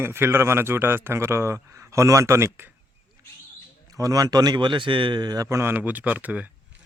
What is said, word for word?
fielder मैंने जोटा Hanuman tonic Hanuman tonic बोले सी आपण मैंने बुझीपारे